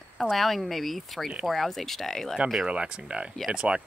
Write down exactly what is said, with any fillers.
allowing maybe three to yeah. four hours each day. Like, it can be a relaxing day. Yeah. It's like